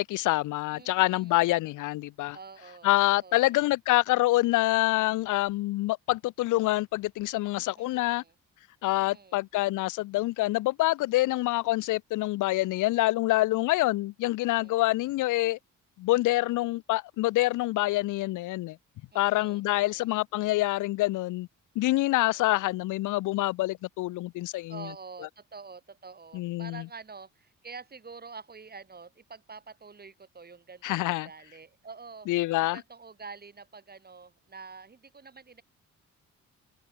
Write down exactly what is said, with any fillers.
pakikisama tsaka ng Mm. bayanihan, 'di ba? Oo, Ah, totoo. talagang nagkakaroon ng, um, pagtutulungan pagdating sa mga sakuna Mm. at Mm. pagka nasa down ka. Nababago din ang mga konsepto ng bayanihan lalong-lalo ngayon, yang ginagawa Mm. ninyo, eh, modernong pa modernong bayanihan na 'yan, eh. Parang Mm. dahil sa Mm. mga pangyayaring gano'n, hindi niyo Mm. inaasahan na may mga bumabalik na tulong din sa inyo, 'di Oo, ba? totoo, totoo. Parang Mm. ano, kaya siguro ako'y ano, ipagpapatuloy ko 'to, yung gan'tong ugali. Oo, 'Di yung ba? gan'tong ugali na 'pag ano, na hindi ko naman ine